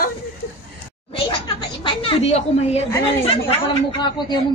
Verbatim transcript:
Hindi ako mahiya, guys. Mukha palang mukha ko.